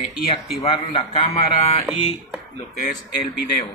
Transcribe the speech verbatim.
y activar la cámara y lo que es el video.